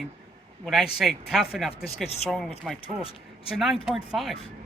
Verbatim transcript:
When I say tough enough, this gets thrown with my tools. It's a nine point five.